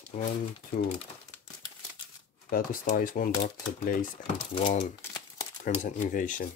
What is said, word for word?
One, two. Battlestar is one dark to blaze and one crimson invasion.